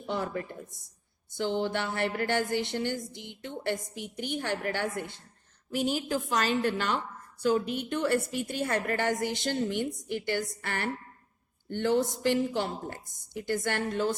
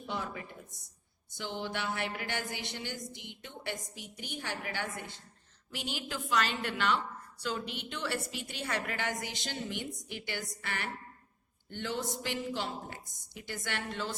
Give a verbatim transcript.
orbitals. So the hybridization is D two S p three hybridization. We need to find now. So D two S p three hybridization means it is an low spin complex. It is an low